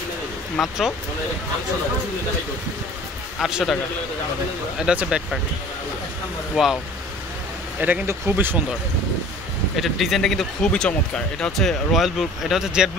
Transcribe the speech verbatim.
মাত্র আটশো টাকা। এটা হচ্ছে ব্যাকপ্যাক। ওয়াও, এটা কিন্তু খুবই সুন্দর, এটার ডিজাইনটা কিন্তু খুবই চমৎকার। এটা হচ্ছে রয়্যাল ব্লু, এটা হচ্ছে জেড